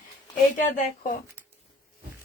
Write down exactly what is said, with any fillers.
এইটা দেখো